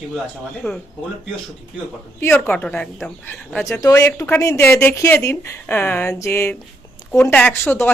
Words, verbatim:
যেগুলো আছে আমাদের ওগুলো পিওর সুতি, পিওর কটন, পিওর কটন একদম। আচ্ছা, তো একটুখানি দেখিয়ে দিন যে কোনটা একশো দশ